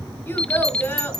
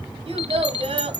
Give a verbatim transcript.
You go, girl.